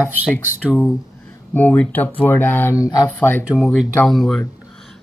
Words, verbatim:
F six to move it upward and F five to move it downward.